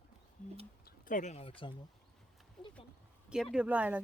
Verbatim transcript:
Klarar den, Alexandra? Du kan. Gib dir blå, eller?